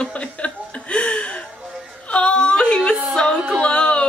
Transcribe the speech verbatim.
Oh, he was so close.